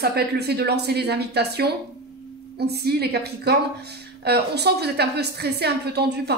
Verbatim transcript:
Ça peut être le fait de lancer les invitations aussi, les Capricornes. Euh, on sent que vous êtes un peu stressé, un peu tendu par